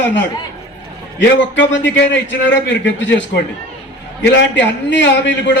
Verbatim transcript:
అన్నాడు. ఏ ఒక్క మందికైనా ఇచ్చినారో మీరు గుర్తు చేసుకోండి. ఇలాంటి అన్ని హామీలు కూడా